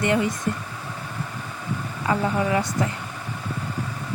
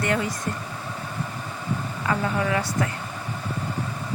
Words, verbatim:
দেওয়া হয়েছে আল্লাহর রাস্তায়।